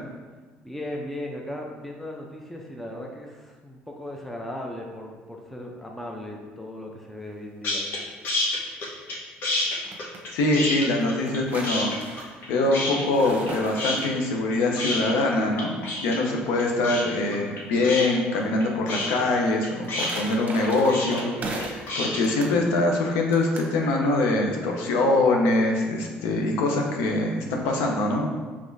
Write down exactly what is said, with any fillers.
Bien, bien, acá viendo las noticias y la verdad que es un poco desagradable por, por ser amable todo lo que se ve hoy en día. Sí, sí, las noticias, bueno, veo un poco de bastante inseguridad ciudadana, ¿no? Ya no se puede estar eh, bien caminando por las calles o, o poner un negocio, porque siempre está surgiendo este tema, ¿no? De extorsiones, este, y cosas que están pasando, ¿no?